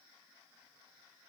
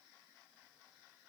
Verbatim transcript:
(no speech)